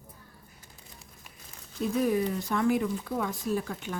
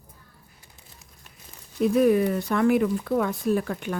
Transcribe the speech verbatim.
இது சாமி ரூமுக்கு வாசலில் கட்டலாம்.